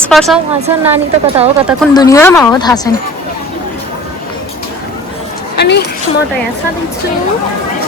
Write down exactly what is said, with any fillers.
पर्छौँ हासन नानी त कता हो कता कुन दुनियाँमा हो थाहा छैन। अनि म त यहाँ छँदैछु।